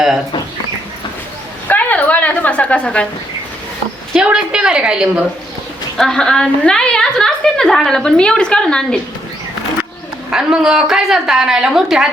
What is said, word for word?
काय झालं वळा तुम्हाला सकाळ सकाळ तेवढेच ते काय लिंब नाही अजून असतील ना झाडाला पण मी एवढीच काढून आणले आणि मग काय झालं आणायला मोठी हात